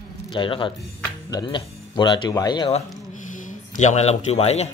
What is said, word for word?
Vậy rất là đỉnh nha. Bộ là triệu bảy nha các bác. Dòng này là một triệu bảy nha.